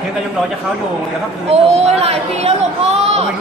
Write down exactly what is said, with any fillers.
เพลงก็ยังรอจะเขาอยู่เดี๋ยวครับโอ้ยหลายปีแล้วหลวงพ่อ